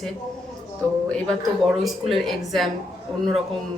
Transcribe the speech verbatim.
তো এবার তো বড় স্কুলের এক্সাম, অন্যরকম